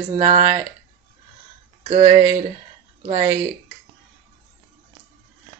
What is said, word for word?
is not good. Like,